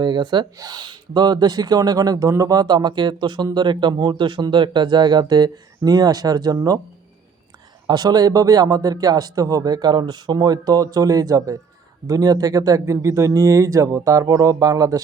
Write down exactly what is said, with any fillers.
হয়ে গেছে। তো দেশিকে অনেক অনেক ধন্যবাদ আমাকে এত সুন্দর একটা মুহূর্তে সুন্দর একটা জায়গাতে নিয়ে আসার জন্য। আসলে এভাবেই আমাদেরকে আসতে হবে, কারণ সময় তো চলেই যাবে, দুনিয়া থেকে তো একদিন বিদায় নিয়েই যাব, তারপরও বাংলাদেশ